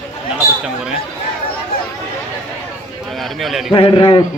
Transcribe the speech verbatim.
நல்லா பிடிச்சிட்டாங்க பாருங்க, அருமையாக விளையாடி.